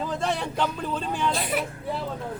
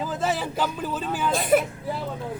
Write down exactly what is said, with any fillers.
இவதான் என் கம்பெனி உரிமையாளர்.